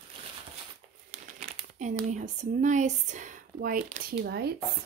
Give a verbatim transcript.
And then we have some nice white tea lights.